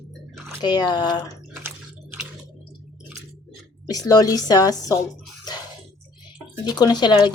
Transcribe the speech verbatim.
Kaya slowly sa salt. Hindi ko na siya lalagyan